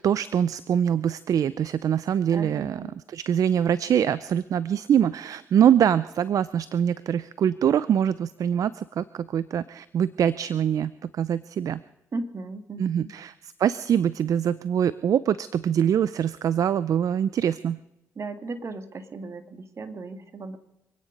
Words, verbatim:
то, что он вспомнил быстрее. То есть это на самом Ага. деле, э, с точки зрения врачей абсолютно объяснимо. Но да, согласна, что в некоторых культурах может восприниматься как какое-то выпячивание, показать себя. Мгм, м. Мгм. Спасибо тебе за твой опыт, что поделилась, рассказала, было интересно. Да, тебе тоже спасибо за эту беседу и всего д